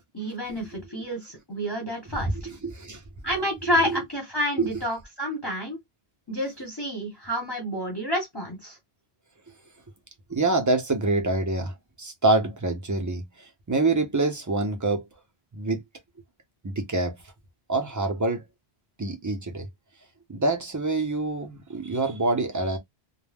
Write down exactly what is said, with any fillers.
even if it feels weird at first. I might try a caffeine detox sometime just to see how my body responds. Yeah, that's a great idea. Start gradually. Maybe replace one cup with decaf or herbal tea each day. That's the way you your body adapts.